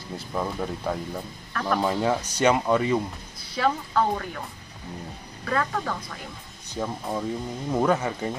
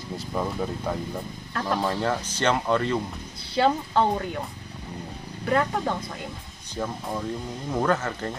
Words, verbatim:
jenis baru dari Thailand. Apa? Namanya Siam Aurium. Siam Aurium. Iya. Berapa Bang Soim? Siam Aurium ini murah harganya.